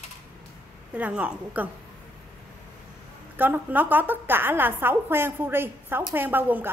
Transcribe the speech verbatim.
Đây là ngọn của cần. Có nó, nó có tất cả là sáu khoen Fuji, sáu khoen bao gồm cả